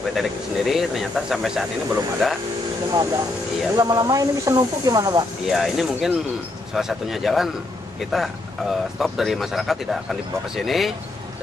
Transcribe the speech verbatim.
P T listrik sendiri ternyata sampai saat ini belum ada. Belum ada. Iya. Lama-lama ini bisa numpuk gimana, Pak? Iya, ini mungkin salah satunya jalan kita uh, stop dari masyarakat tidak akan dibawa ke sini.